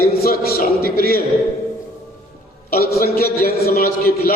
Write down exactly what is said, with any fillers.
हिंसक, शांतिप्रिय, अल्पसंख्यक जैन समाज के खिलाफ